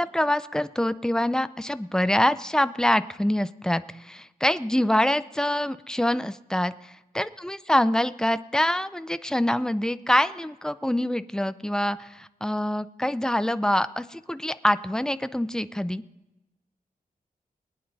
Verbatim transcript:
प्रवास करतो तेव्हा ना अशा बऱ्याचशा आपल्या आठवणी असतात. काही जिव्हाळ्याचं क्षण असतात. तर तुम्ही सांगाल का त्या म्हणजे क्षणामध्ये काय नेमकं कोणी भेटलं किंवा अ, काही झालं बा, अशी कुठली आठवण आहे का तुमची एखादी?